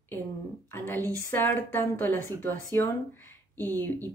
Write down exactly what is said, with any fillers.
en analizar tanto la situación y, y